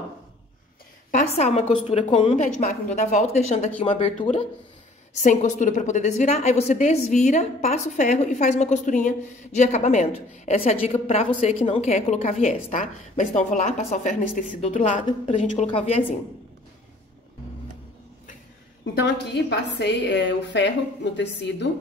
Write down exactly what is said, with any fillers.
Passar uma costura com um pé de máquina toda a volta, deixando aqui uma abertura, sem costura para poder desvirar. Aí você desvira, passa o ferro e faz uma costurinha de acabamento. Essa é a dica pra você que não quer colocar viés, tá? Mas então eu vou lá passar o ferro nesse tecido do outro lado pra gente colocar o viezinho. Então aqui passei é, o ferro no tecido.